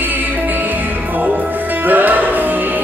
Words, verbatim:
(no speech)